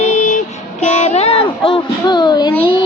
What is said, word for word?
Karam, oh, ini